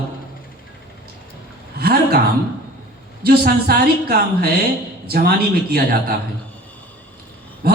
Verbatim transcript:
हर काम जो सांसारिक काम है जवानी में किया जाता है।